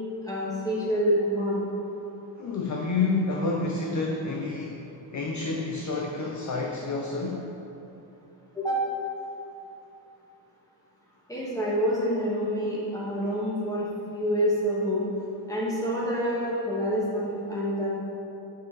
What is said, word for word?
uh, Sejal Umang. Hmm, have you ever visited any ancient historical sites yourself? Yes, I was in the Rome, uh, Rome for few years ago and saw the Colosseum and the